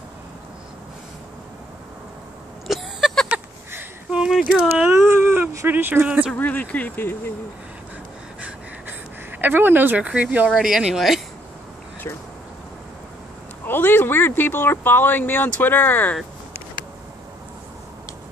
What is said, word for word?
Oh my god, I'm pretty sure that's really creepy. Everyone knows we're creepy already anyway. Sure. All these weird people are following me on Twitter.